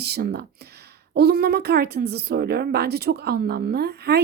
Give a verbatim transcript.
dışında. Olumlama kartınızı söylüyorum. Bence çok anlamlı. Her